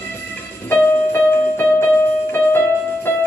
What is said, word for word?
(no speech)